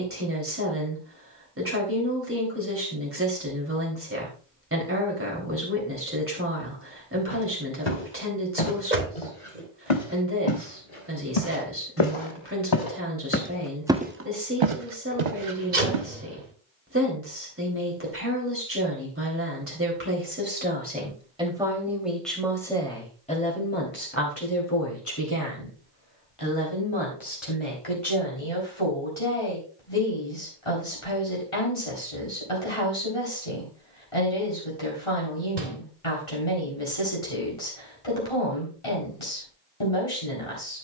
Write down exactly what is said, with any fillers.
In eighteen oh seven, the Tribunal of the Inquisition existed in Valencia, and Arago was witness to the trial and punishment of a pretended sorceress. And this, as he says, in one of the principal towns of Spain, the seat of a celebrated university. Thence they made the perilous journey by land to their place of starting, and finally reached Marseilles eleven months after their voyage began. Eleven months to make a journey of four days! These are the supposed ancestors of the House of Este, and it is with their final union, after many vicissitudes, that the poem ends. The motion in us,